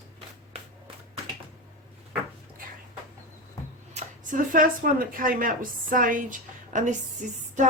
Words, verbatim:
Okay. So the first one that came out was Sage, and this is